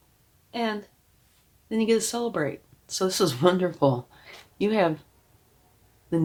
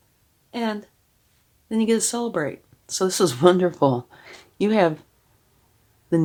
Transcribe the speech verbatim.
And then you get to celebrate. So this is wonderful. You have